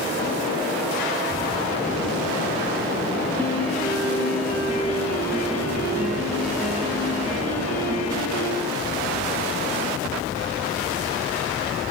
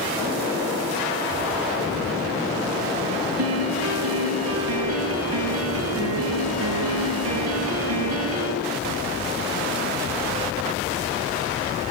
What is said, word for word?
(no speech)